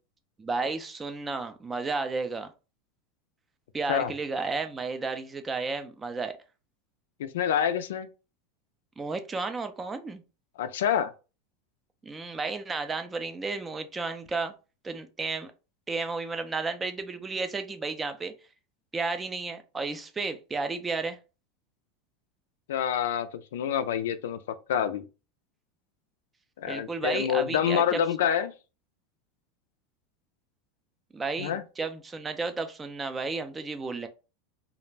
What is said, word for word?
भाई सुनना, मजा आ जाएगा। अच्छा। प्यार के लिए गाया है, मजेदारी से गाया है, मजा है। किसने गाया किसने? मोहित चौहान, और कौन। अच्छा। हम्म भाई, नादान परिंदे मोहित चौहान का। तो टेम टेम मूवी, मतलब नादान परिंदे बिल्कुल ही ऐसा कि भाई जहाँ पे प्यार ही नहीं है, और इस पे प्यार ही प्यार है। अच्छा तो सुनूंगा भाई, ये तो मैं पक्का अभी। अ, बिल्कुल ते भाई, वो अभी दम क्या, मारो जब दम का है? भाई है? जब सुनना चाहो तब सुनना भाई, हम तो ये बोल रहे हैं।